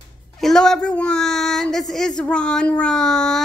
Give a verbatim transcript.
Hello everyone, this is Ron Ron.